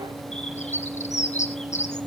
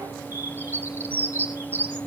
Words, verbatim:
(no speech)